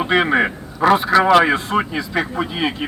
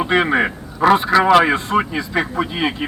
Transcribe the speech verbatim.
людини розкриває сутність тих подій, які